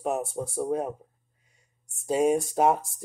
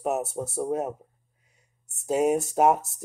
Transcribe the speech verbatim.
response whatsoever. Stand stock still.